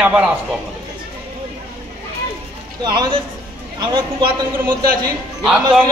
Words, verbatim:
আবার আসবো আপনাদের কাছে। তো আমাদের আমরা খুব আতঙ্কের মধ্যে আছি।